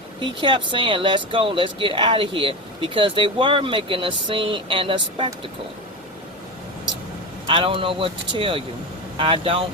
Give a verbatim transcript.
He kept saying, let's go, let's get out of here, because they were making a scene and a spectacle. I don't know what to tell you. I don't